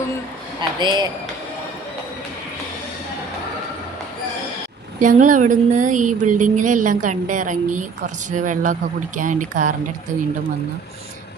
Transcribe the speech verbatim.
അതെ. ഞങ്ങൾ അവിടുന്ന് ഈ ബിൽഡിങ്ങിലെല്ലാം കണ്ടിറങ്ങി കുറച്ച് വെള്ളമൊക്കെ കുടിക്കാൻ വേണ്ടി കാറിൻ്റെ അടുത്ത് വീണ്ടും വന്നു.